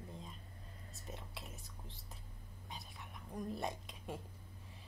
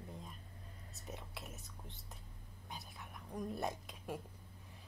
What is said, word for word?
Vean, espero que les guste. Me regalan un like.